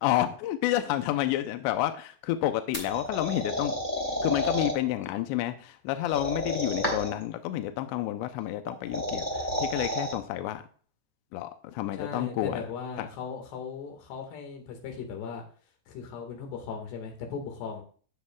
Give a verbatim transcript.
อ๋อ พี่จะถามทำไมเยอะจังแบบว่าคือปกติแล้วก็เราไม่เห็นจะต้องคือมันก็มีเป็นอย่างนั้นใช่ไหมแล้วถ้าเราไม่ได้ไปอยู่ในโซนนั้นเราก็ไม่เห็นจะต้องกังวลว่าทำไมจะต้องไปยุ่งเกี่ยวพี่ก็เลยแค่สงสัยว่าหรอทำไมใช่จะต้องกลัวแต่แบบว่าสัตว์เขาเขาเขาให้ perspective แบบว่าคือเขาเป็นผู้ปกครองใช่ไหมแต่ผู้ปกครอง